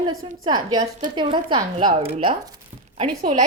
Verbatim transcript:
लसूण चा जास्त तेवढा चांगला अळूला आणि सोलाय